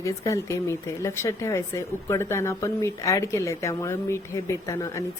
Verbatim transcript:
लगेच घालते मी इथे. लक्षात ठेवायचंय उकडताना पण मीठ ऍड केलंय, त्यामुळे मीठ हे बेतानं आणि